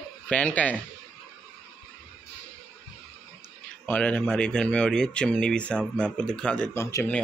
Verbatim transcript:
Fan का है। और हमारे घर में और ये चिमनी भी साफ, मैं आपको दिखा देता हूँ चिमनी।